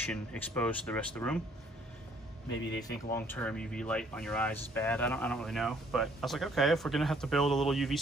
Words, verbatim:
exposed to the rest of the room. Maybe they think long-term U V light on your eyes is bad. I don't, I don't really know. But I was like, okay, if we're gonna have to build a little U V